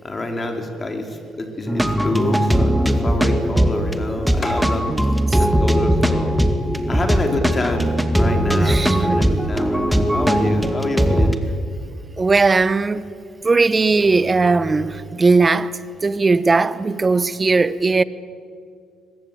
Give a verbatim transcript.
Uh, right now the sky is, is, is blue, so it's my favorite color, you know. I love that, that color, so I'm having a good time right now. I'm having a good time right now. How are you? How are you feeling? Well, I'm pretty um, glad to hear that because here